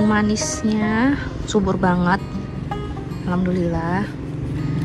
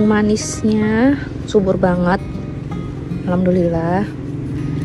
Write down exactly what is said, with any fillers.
Manisnya subur banget, alhamdulillah.